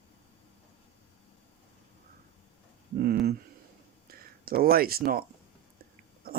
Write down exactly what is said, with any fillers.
Mm. The light's not